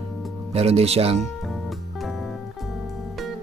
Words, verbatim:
meron din siyang